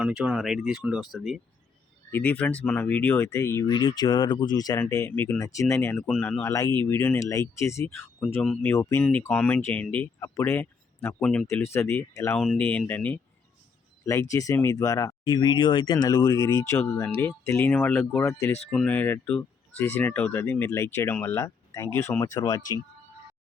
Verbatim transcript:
నుంచి మనం రైట్ తీసుకుంటూ వస్తుంది. ఇది ఫ్రెండ్స్ మన వీడియో అయితే. ఈ వీడియో చివరి వరకు చూసారంటే మీకు నచ్చిందని అనుకున్నాను. అలాగే ఈ వీడియోని లైక్ చేసి కొంచెం మీ ఒపీనియన్ని కామెంట్ చేయండి. అప్పుడే నాకు కొంచెం తెలుస్తుంది ఎలా ఉంది ఏంటని. లైక్ చేసే మీ ద్వారా ఈ వీడియో అయితే నలుగురికి రీచ్ అవుతుందండి. తెలియని వాళ్ళకి కూడా తెలుసుకునేటట్టు చేసినట్టు అవుతుంది మీరు లైక్ చేయడం వల్ల. Thank you so much for watching.